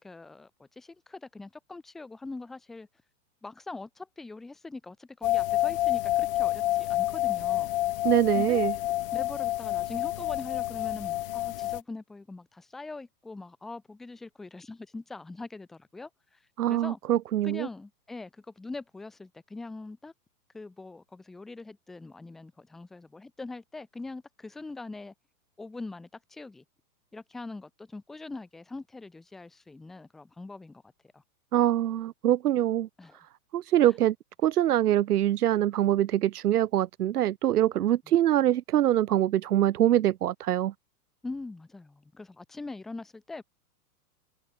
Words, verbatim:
그 뭐지 싱크대 그냥 쪼끔 치우고 하는 거 사실 막상 어차피 요리했으니까 어차피 거기 앞에 서 있으니까 그렇게 어렵지 않거든요. 근데 네네. 내버려 뒀다가 나중에 한꺼번에 하려 그러면은 막 아 지저분해 보이고 막 다 쌓여 있고 막 아 보기도 싫고 이래서 진짜 안 하게 되더라고요. 아 그래서 그렇군요. 그냥 예 그거 눈에 보였을 때 그냥 딱 그 뭐 거기서 요리를 했든 뭐 아니면 그 장소에서 뭘 했든 할 때 그냥 딱 그 순간에 오 분 만에 딱 치우기. 이렇게 하는 것도 좀 꾸준하게 상태를 유지할 수 있는 그런 방법인 것 같아요. 아 그렇군요. 확실히 이렇게 꾸준하게 이렇게 유지하는 방법이 되게 중요할 것 같은데 또 이렇게 루틴화를 시켜 놓는 방법이 정말 도움이 될 것 같아요. 음 맞아요. 그래서 아침에 일어났을 때